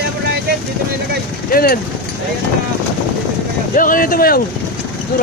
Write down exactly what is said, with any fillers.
Dito na ilagay. Yan yan. Yan, kanito ba yung?